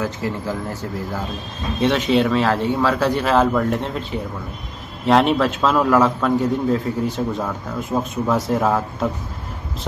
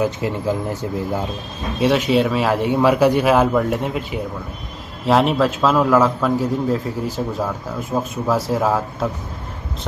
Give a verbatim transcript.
बच के निकलने से बेजार है। ये तो शेर में आ जाएगी। मरकज़ी ख्याल पढ़ लेते हैं फिर शेर पढ़ें। यानी बचपन और लड़कपन के दिन बेफिक्री से गुजारता है। उस वक्त सुबह से रात तक